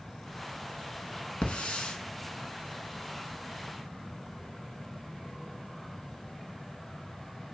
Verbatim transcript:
(no speech)